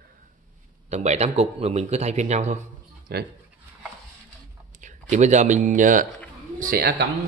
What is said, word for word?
tầm bảy tám cục, rồi mình cứ thay phiên nhau thôi. Đấy. Thì bây giờ mình sẽ cắm